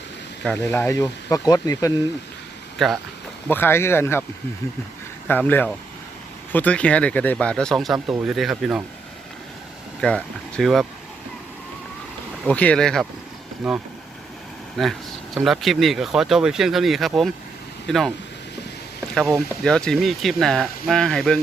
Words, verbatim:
กะหลายๆอยู่ปรากฏนี่เพิ่นกะบ่ขายคือกันครับถามแล้วผู้ตึกแหเด็กก็ได้บาทละสองสามตัวอยู่ดีครับพี่น้องก็ถือว่าโอเคเลยครับเนาะนะสำหรับคลิปนี้ก็ขอจบไปเพียงเท่านี้ครับผมพี่น้องครับผมเดี๋ยวสิมีคลิปหน้ามาให้เบิ่ง